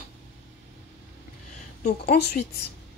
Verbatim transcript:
Donc ensuite,